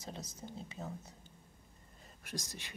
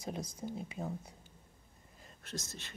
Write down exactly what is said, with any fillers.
Celestynie piąty. Wszyscy święci.